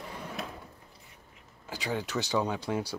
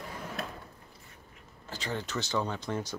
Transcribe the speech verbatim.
I try to twist all my plants